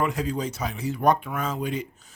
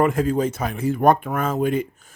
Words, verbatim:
World Heavyweight title. He's walked around with it